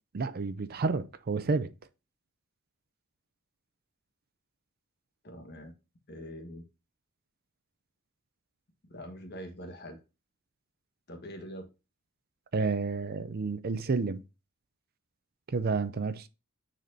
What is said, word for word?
لا بيتحرك، هو ثابت. تمام. إيه؟ لا مش جاي في بالي حاجة. طب ايه الإجابة؟ آه ال- السلم. كده انت معرفتش.